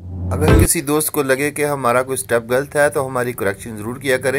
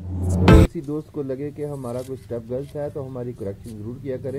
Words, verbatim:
अगर किसी दोस्त को लगे कि हमारा कोई स्टेप गलत है तो हमारी करेक्शन ज़रूर किया करें।